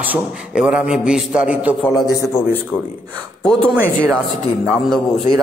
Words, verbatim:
আসুন এবার আমি বিস্তারিত ফলাদেশে প্রবেশ করি। প্রথমে যে রাশিটির নাম নেব সেই